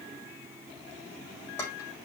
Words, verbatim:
(no speech)